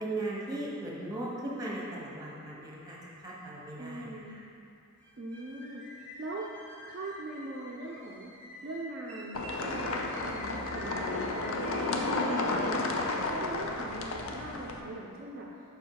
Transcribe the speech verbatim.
เป็นงานที่เหมือนงอกขึ้นมาในแต่ละวันวันเนี้ยอาจจะคาดเดาไม่ได้นะอืคะอืมแล้วถ้าในมองเรื่องของเรื่องงาน